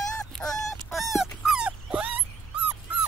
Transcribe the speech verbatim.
(no speech)